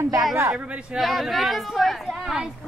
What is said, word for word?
Back. Right, everybody should have yeah,